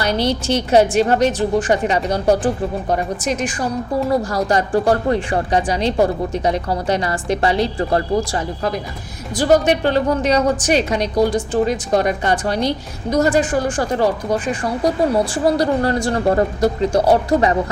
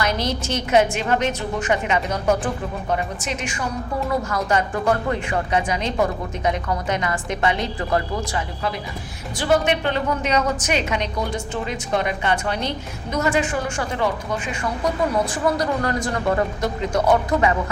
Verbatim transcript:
হয়নি, ঠিক যেভাবে যুব সাথীর আবেদনপত্র গ্রহণ করা হচ্ছে এটি সম্পূর্ণ ভাওতার প্রকল্প। এই সরকার জানে পরবর্তীকালে ক্ষমতায় না আসতে পারলেই প্রকল্প চালু হবে না। যুবকদের প্রলোভন দেওয়া হচ্ছে। এখানে কোল্ড স্টোরেজ করার কাজ হয়নি। দু হাজার ষোলো সতেরো অর্থবর্ষে শঙ্করপুর মৎস্যবন্দর উন্নয়নের জন্য বরাদ্দকৃত অর্থ ব্যবহার